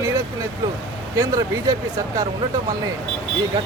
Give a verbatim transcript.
నీరెత్తినట్లు కేంద్ర బీజేపీ సర్కారు ఉండటం వల్లే ఈ